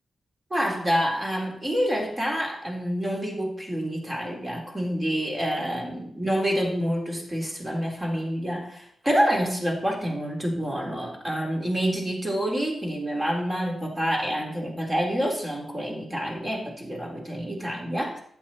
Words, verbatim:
Guarda, ehm, in realtà, ehm, non vivo più in Italia, quindi, ehm, non vedo molto spesso la mia famiglia, però il nostro rapporto è molto buono. Ehm, i miei genitori, quindi mia mamma, mio papà e anche mio fratello sono ancora in Italia, infatti loro abitano in Italia